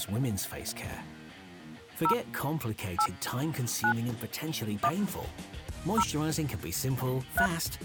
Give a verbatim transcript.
women's face care. Forget complicated, time-consuming and potentially painful. Moisturizing can be simple, fast,